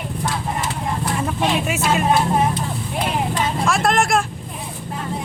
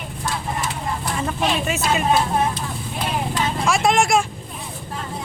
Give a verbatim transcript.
Anak mo, may tricycle pa. Ah, talaga?